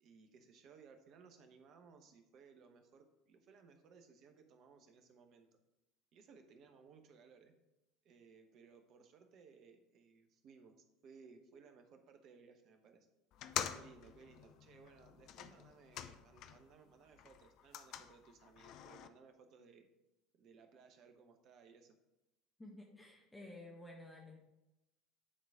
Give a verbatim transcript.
y qué sé yo, y al final nos animamos y fue lo mejor, fue la mejor decisión que tomamos en ese momento. Y eso que teníamos mucho calor, ¿eh? Eh, pero por suerte eh, fuimos, fue, fue la mejor parte del viaje, me parece. Qué lindo, qué lindo. Che, bueno, después mandame, mandame, mandame fotos, no me mandes fotos de tus amigos, pero mandame fotos de, de la playa, a ver cómo está y eso. Eh, bueno, dale.